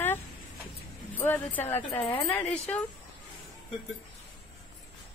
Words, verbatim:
बहुत अच्छा लगता है ना डिशुम।